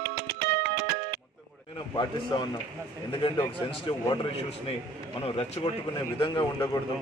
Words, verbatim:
పాటిస్తా ఉన్నాం. ఎందుకంటే ఒక సెన్సిటివ్ వాటర్ ఇష్యూస్ని మనం రెచ్చగొట్టుకునే విధంగా ఉండకూడదు.